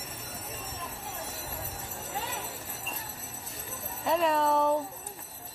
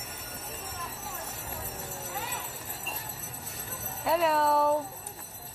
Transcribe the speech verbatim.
Hello.